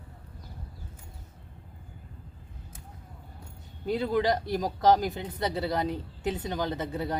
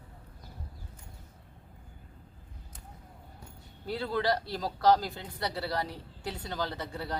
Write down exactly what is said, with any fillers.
మీరు కూడా ఈ మొక్క మీ ఫ్రెండ్స్ దగ్గర కానీ తెలిసిన వాళ్ళ దగ్గర కానీ